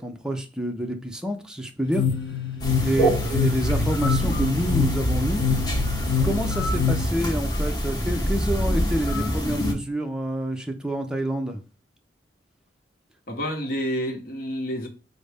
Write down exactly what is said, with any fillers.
étant proche de, de l'épicentre, si je peux dire, et, et les informations que nous, nous avons eues. Comment ça s'est passé en fait? Quelles, quelles ont été les, les premières mesures euh, chez toi en Thaïlande? Ah ben, les, les